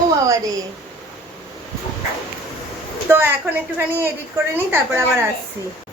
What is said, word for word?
ও বাবা রে, তো এখন একটুখানি এডিট করে নিই, তারপর আবার আসছি।